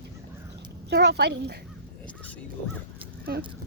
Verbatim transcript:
They're all fighting. That's the seagull. Hmm.